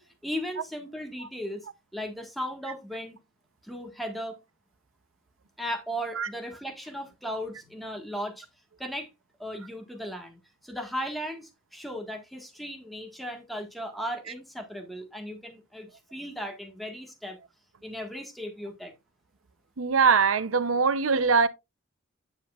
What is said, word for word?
Even simple details like the sound of wind through heather uh, or the reflection of clouds in a lodge connect uh, you to the land. So the highlands show that history, nature, and culture are inseparable, and you can uh, feel that in very step in every step you take. Yeah, and the more you learn